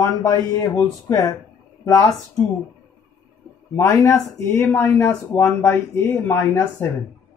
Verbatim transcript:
One by A whole square plus two minus A minus one by A minus seven.